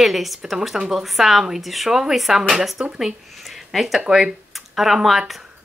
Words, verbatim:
потому что он был самый дешевый, самый доступный. Знаете, такой аромат